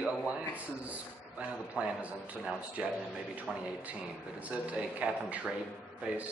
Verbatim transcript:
The Alliance's, I know the plan isn't announced yet, and it may be twenty eighteen, but is it a cap and trade based